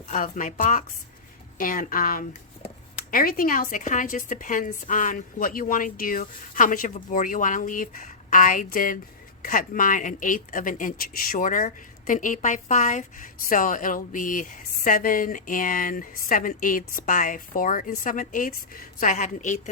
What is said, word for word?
of my box. And um, everything else, it kind of just depends on what you want to do, how much of a border you want to leave. I did cut mine an eighth of an inch shorter than eight by five, so it'll be seven and seven eighths by four and seven eighths. So I had an eighth